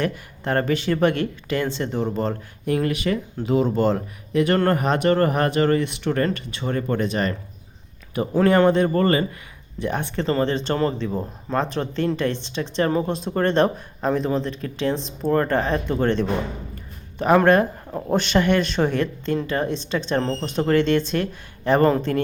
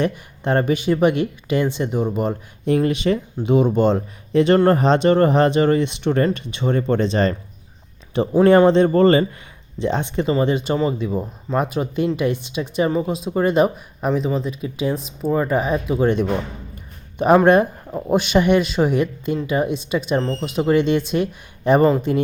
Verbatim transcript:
তারা বেশিরভাগই টেন্সে দুর্বল, ইংলিশে দুর্বল। এজন্য হাজারো হাজারো স্টুডেন্ট ঝরে পড়ে যায়। তো উনি আমাদের বললেন যে আজকে তোমাদের চমক দিব, মাত্র তিনটা স্ট্রাকচার মুখস্থ করে দাও, আমি তোমাদেরকে টেন্স পুরোটা আয়ত্ত করে দেব। তো আমরা উৎসাহের সহিত তিনটা স্ট্রাকচার মুখস্থ করে দিয়েছি এবং তিনি